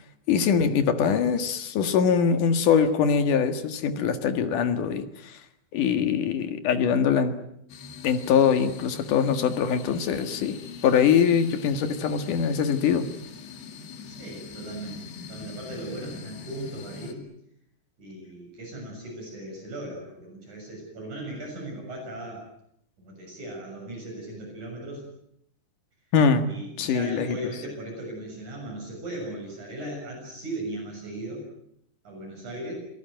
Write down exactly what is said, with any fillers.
Y sí, mi, mi papá es, es un, un sol con ella, eso siempre la está ayudando y, y ayudándola en, en todo, incluso a todos nosotros. Entonces, sí, por ahí yo pienso que estamos bien en ese sentido. Sí, totalmente, totalmente. Aparte lo bueno es que están juntos ahí y que eso no siempre se, se logra, porque muchas veces, por lo menos en mi caso, mi papá está, como te decía, a dos mil setecientos kilómetros Mm, y ya sí, él, obviamente, lejitos. por esto que mencionábamos, no se puede movilizar. Él a- antes sí venía más seguido a Buenos Aires